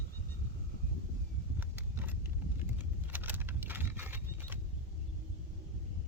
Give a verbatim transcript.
(no speech)